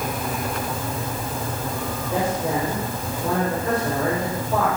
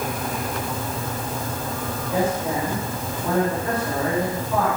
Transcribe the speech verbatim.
Just then, one of the customers in the park